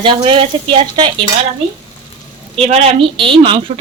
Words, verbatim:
ভাজা হয়ে গেছে পেঁয়াজটা। এবার আমি এবার আমি এই মাংসটা